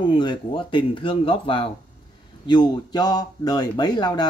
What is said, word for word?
người của tình thương góp vào, dù cho đời bấy lao đao.